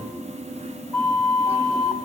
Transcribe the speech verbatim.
(no speech)